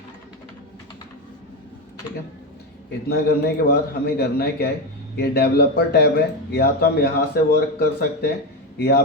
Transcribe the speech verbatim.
ठीक है। इतना करने के बाद हमें करना है क्या है, ये डेवलपर टैब है, या तो हम यहाँ से वर्क कर सकते हैं या